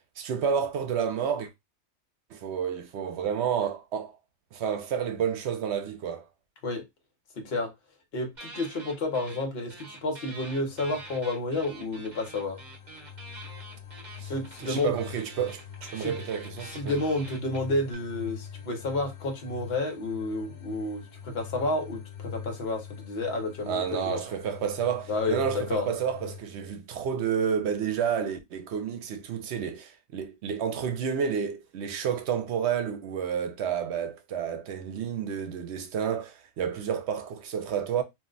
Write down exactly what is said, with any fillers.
Si tu veux pas avoir peur de la mort, il faut, il faut vraiment en- enfin, faire les bonnes choses dans la vie, quoi. Oui, c'est clair. Et petite question pour toi, par exemple, est-ce que tu penses qu'il vaut mieux savoir quand on va mourir ou ne pas savoir? Si, si J'ai pas demain, compris, tu peux, tu, tu peux me si, répéter la question, s'il si te plaît? demain on te demandait de si tu pouvais savoir quand tu mourrais ou, ou tu préfères savoir ou tu préfères pas savoir si on te disait ah bah tu vas mourir Ah tel non, je jour. préfère pas savoir. Bah oui, Non, non, je préfère pas d'accord. savoir parce que j'ai vu trop de... Bah déjà, les, les comics et tout, tu sais, les, les, les, entre guillemets, les, les chocs temporels où euh, t'as, bah, t'as, t'as une ligne de, de destin, il y a plusieurs parcours qui s'offrent à toi.